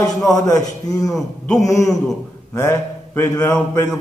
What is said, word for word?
mais nordestino do mundo, né? Pedrão, Pedro